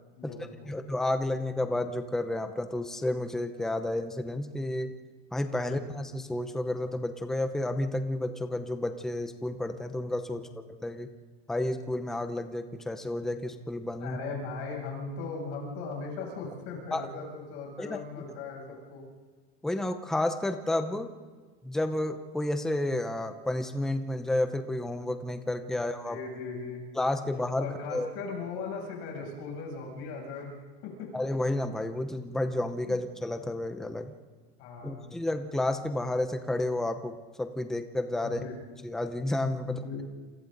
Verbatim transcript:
अच्छा, ये जो आग लगने का बात जो कर रहे हैं आप ना, तो उससे मुझे एक याद आया इंसिडेंस कि भाई पहले ना ऐसे सोच हुआ करता था बच्चों का, या फिर अभी तक भी बच्चों का, जो बच्चे स्कूल पढ़ते हैं तो उनका सोच हुआ करता है कि भाई स्कूल में आग लग जाए, कुछ ऐसे हो जाए कि स्कूल बंद। अरे भाई, हम तो हम तो हमेशा सोचते थे आ, ऐसा कुछ वही होता ना होगा क्या है सबको। वही ना, वो खासकर तब जब कोई ऐसे पनिशमेंट मिल जाए, या फिर कोई होमवर्क नहीं करके आए हो जी आप, जी जी। क्लास के बाहर और खड़े हो। खासकर वो वाला सिनेरियो, स्कूल में जॉम्बी आ जाए। अरे वही ना भाई, वो तो भाई जॉम्बी का जो चला था वही अलग। तो वो हाँ चीज अगर क्लास के बाहर ऐसे खड़े हो, आपको सब कोई देख कर जा रहे जी हैं, आज एग्जाम में मतलब